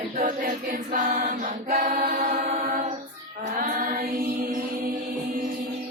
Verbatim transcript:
Totel Kinsman Manka.